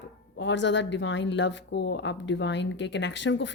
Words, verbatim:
और ज़्यादा divine love को, आप डिवाइन के कनेक्शन को